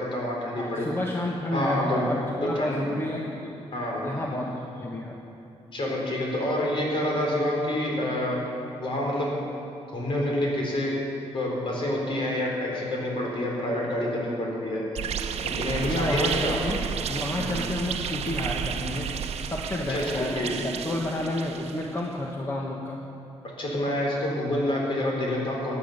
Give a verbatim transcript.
सुबह शाम ठंड है हाँ, तो और तो थोड़ा ठंड ज़रूरी हाँ, यहाँ बहुत हेवी है। चलो ठीक है। तो और ये कह रहा था शिवम कि अ, वहाँ मतलब घूमने-वूमने के लिए कैसे ब बसें होती हैं या टैक्सी करनी पड़ती है, प्राइवेट गाड़ी करनी पड़ती है? तुम्हें कुछ भैया नॉलेज वहाँ है? चलते हैं वहाँ चल के हम लोग स्कूटी हायर करेंगे, सबसे अच्छा बेस्ट है। स्कूटी। पेट्रोल बना लेंगे, उसमें कम खर्च होगा हम लोग का। अच्छा तो मैं इसको गूगल मैप पे ज़रा देख लेता हूँ कौन